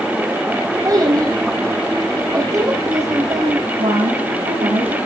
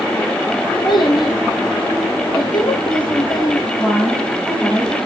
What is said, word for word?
Oye, mira, ¿por qué no presentan Juan a esta